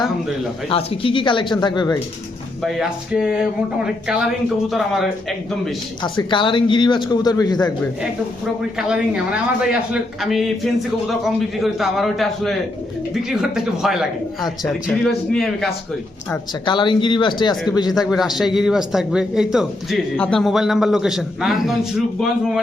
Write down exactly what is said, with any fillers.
আলহামদুলিল্লাহ ভাই। আজকে কি কি কালেকশন থাকবে ভাই? ভাই আজকে মোটামুটি কালারিং কবুতর আমার একদম বেশি। আজকে কালারিং গিরিবাজ কবুতর বেশি থাকবে, একদম পুরোপুরি কালারিং। মানে আমার ভাই আসলে আমি ফেন্সি কবুতর কম বিক্রি করি, তো আমার ওইটা আসলে বিক্রি করতে একটু ভয় লাগে। আচ্ছা আচ্ছা, গিরিবাজ নিয়ে আমি কাজ করি। আচ্ছা, কালারিং গিরিবাজটাই আজকে বেশি থাকবে, রাজশাহী গিরিবাজ থাকবে, এই তো? জি জি। আপনার mobile number, location? Narayanganj, Rupganj.